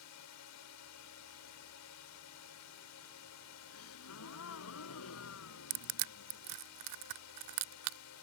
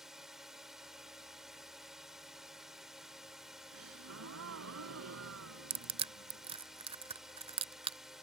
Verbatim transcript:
(no speech)